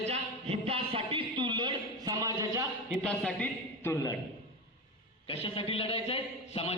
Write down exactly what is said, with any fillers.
हितासाठी तू लढ, समाजाच्या हितासाठी तू लढ. कशासाठी लढायचंय? समाज